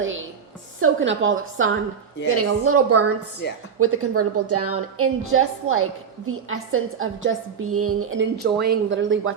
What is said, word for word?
soaking up all the sun, yes. getting a little burnt yeah. with the convertible down, and just like the essence of just being and enjoying literally what